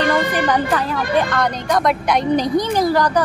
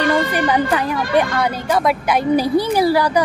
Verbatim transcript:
दिनों से मन था यहाँ पे आने का, बट टाइम नहीं मिल रहा था।